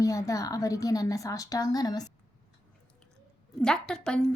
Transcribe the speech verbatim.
ಯಾದ ಅವರಿಗೆ ನನ್ನ ಸಾಷ್ಟಾಂಗ ನಮಸ್ಕಾರ. ಡಾಕ್ಟರ್ ಪಂ